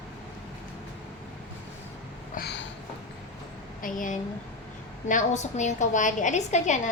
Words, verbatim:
Ayan. Nausok na yung kawali. Alis ka dyan,